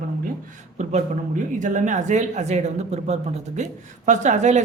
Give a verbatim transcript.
பண்ண முடியும் ப்ரிப்பேர் பண்ண முடியும். இது எல்லாமே அஜைல் அஜைடை வந்து ப்ரிப்பேர் பண்ணுறதுக்கு ஃபஸ்ட்டு அஜைல்